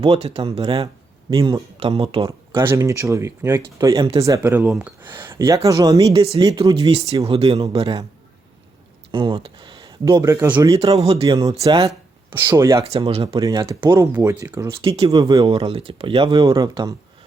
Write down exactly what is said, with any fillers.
Боти там бере, мій там мотор, каже мені чоловік, в нього той ем те зет переломка. Я кажу, а мій десь літру двісті в годину бере. От. Добре, кажу, літра в годину, це що, як це можна порівняти? По роботі, кажу, скільки ви виорали? Типу, я виорав там